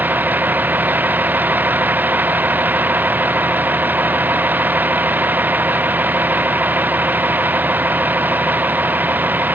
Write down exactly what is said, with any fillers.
(no speech)